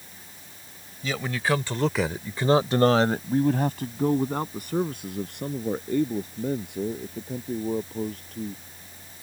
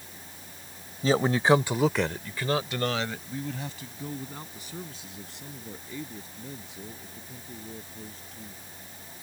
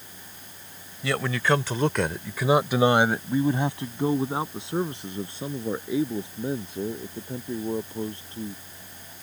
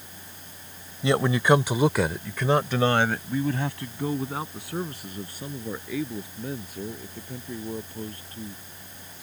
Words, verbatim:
Yet when you come to look at it, you cannot deny that we would have to go without the services of some of our ablest men, sir, if the country were opposed to